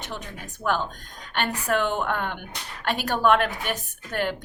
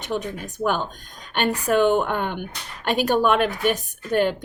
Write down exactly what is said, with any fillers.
children as well. And so um, I think a lot of this, the